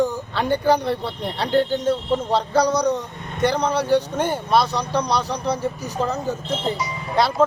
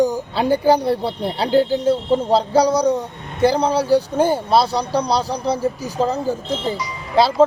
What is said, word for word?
అన్నిక్రాంతం అయిపోతున్నాయి. అంటే ఏంటంటే కొన్ని వర్గాల వారు తీర్మానాలు చేసుకుని మా సొంతం మా సొంతం అని చెప్పి తీసుకోవడానికి జరుగుతుంది. ఏర్పాటు